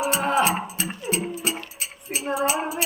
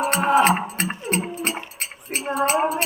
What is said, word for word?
చిన్ననాడు